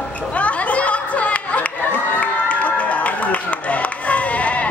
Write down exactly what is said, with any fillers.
아주 좋아요.